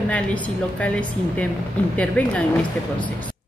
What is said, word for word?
y locales inter intervengan en este proceso.